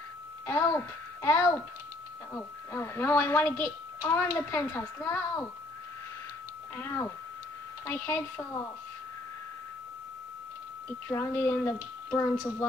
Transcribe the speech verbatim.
Help! Help! No, no, no, I want to get on the penthouse. No! Ow. My head fell off. It drowned in the burns of lava.